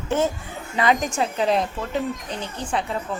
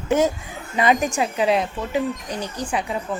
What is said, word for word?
நாட்டு சர்க்கரை போட்டு இன்னைக்கு சர்க்கரை பொங்கல்